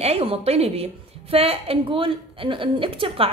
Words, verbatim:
ايوه مطيني بيه. فنقول نكتب قاعدة